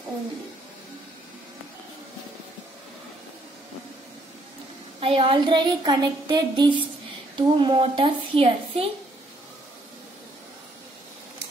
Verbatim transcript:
only. I already connected these two motors here. See?